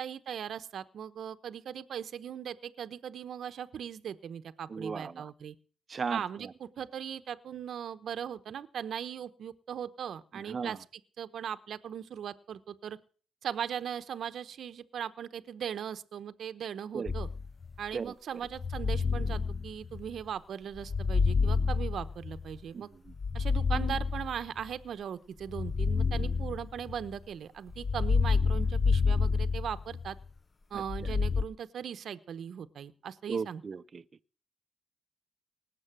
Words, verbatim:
ही तयार असतात. मग अ, कधी-कधी पैसे घेऊन देते, कधी-कधी मग अशा फ्रीज देते मी त्या कापडी वाह! बॅगा वाह! वगैरे. छान, हां, म्हणजे छान. कुठेतरी त्यातून अ, बरं होतं ना, त्यांनाही उपयुक्त होतं आणि हां. प्लास्टिकचं पण आपल्याकडून सुरुवात करतो, तर समाजानं समाजाशी जे पण आपण काहीतरी देणं असतं, मग ते देणं करेक्ट, होतं आणि मग करेक्ट, समाजात करेक्ट. संदेश पण जातो, की तुम्ही हे वापरलं नसलं पाहिजे किंवा कमी वापरलं पाहिजे. मग असे दुकानदार पण आहे आहेत माझ्या ओळखीचे दोन तीन मग त्यांनी पूर्णपणे बंद केले. अगदी कमी मायक्रॉनच्या पिशव्या वगैरे ते वापरतात अ, अच्छा. जेणेकरून त्याचं रिसायकलही होता येईल, असंही ओके, सांगतात. Okay, okay.